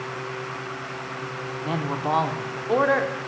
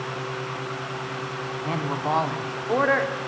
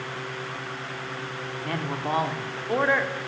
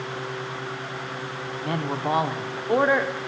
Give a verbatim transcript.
Man, we're balling. Order!